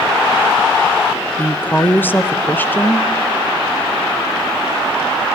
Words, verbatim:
Do you call yourself a Christian?